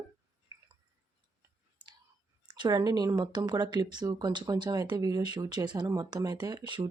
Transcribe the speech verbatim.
చూడండి నేను మొత్తం కూడా క్లిప్స్ కొంచెం కొంచెం అయితే వీడియో షూట్ చేశాను, మొత్తం అయితే షూట్